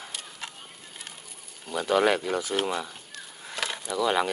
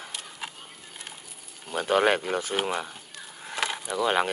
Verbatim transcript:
เหมือนตอนแรกที่เราซื้อมาแล้วก็หลัง